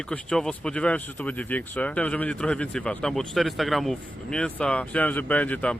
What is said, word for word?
Jakościowo spodziewałem się, że to będzie większe. Myślałem, że będzie trochę więcej ważyć. Tam było czterysta gramów mięsa. Myślałem, że będzie tam